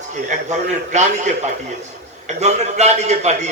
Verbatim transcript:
এক ধরনের প্রাণীকে পাঠিয়েছে এক ধরনের প্রাণীকে পাঠিয়ে